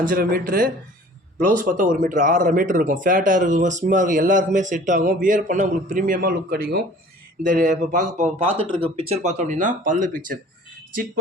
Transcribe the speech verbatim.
அஞ்சரை metre, blouse பார்த்தா ஒரு மீட்ரு, ஆறரை மீட்ரு இருக்கும். ஃபேட்டாக இருக்கும், ஸ்லிம்மாக இருக்கும், எல்லாருக்குமே செட் ஆகும். வியர் பண்ணால் உங்களுக்கு ப்ரீமியமாக லுக் கிடைக்கும். இந்த இப்போ பார்க்க பார்த்துட்டு இருக்க பிக்சர் பார்த்தோம் அப்படின்னா பல்லு பிக்சர். ஸ்டிச்